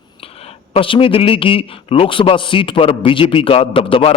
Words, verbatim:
पश्चिमी दिल्ली की लोकसभा सीट पर बीजेपी का दबदबा